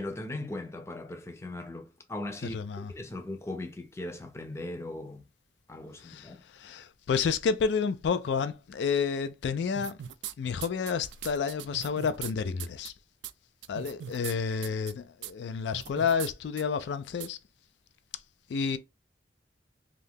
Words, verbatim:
Lo tendré en cuenta para perfeccionarlo. Aún así, Pero ¿tú no. tienes algún hobby que quieras aprender o algo similar? Pues es que he perdido un poco. An- eh, tenía. Mi hobby hasta el año pasado era aprender inglés. ¿Vale? Eh, en la escuela estudiaba francés y